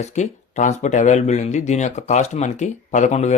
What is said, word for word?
కి transport available ఉంది. దీని యొక్క కాస్ట్ మనకి పదకొండు